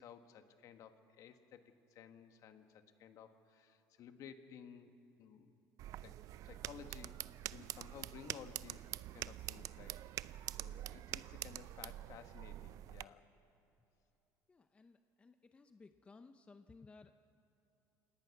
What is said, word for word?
without such kind of aesthetic sense and such kind of celebrating, mm, like psychology will somehow bring out these kind of things, right? So it's it's a kind of fa- fascinating, yeah. Yeah, and and it has become something that